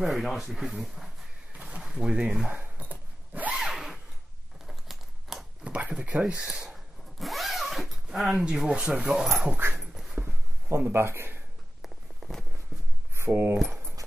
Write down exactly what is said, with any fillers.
very nicely hidden within the back of the case, and you've also got a hook on the back for